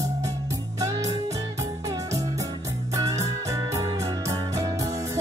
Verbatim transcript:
(no speech)